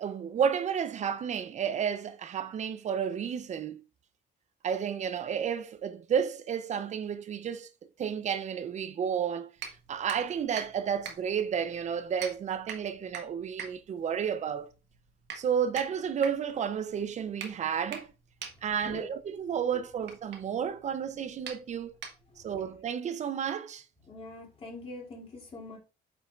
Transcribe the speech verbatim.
uh, whatever is happening i- is happening for a reason. I think, you know, if this is something which we just think and you know, we go on, I I think that that's great. Then, you know, there's nothing like, you know, we need to worry about. So that was a beautiful conversation we had, and looking forward for some more conversation with you. So thank you so much. Yeah, thank you. Thank you so much.